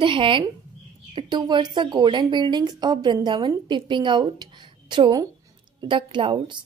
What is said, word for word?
the hand towards the golden buildings of Vrindavan peeping out through the clouds.